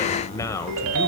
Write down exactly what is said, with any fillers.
Now to do